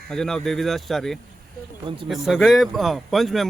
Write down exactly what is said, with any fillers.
माझे नाव देवीदास चारे. सगळे पंच मेंबर